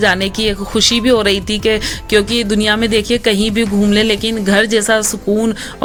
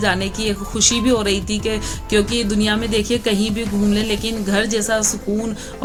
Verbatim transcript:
जाने की एक खुशी भी हो रही थी कि क्योंकि दुनिया में देखिए कहीं भी घूम ले लेकिन घर जैसा सुकून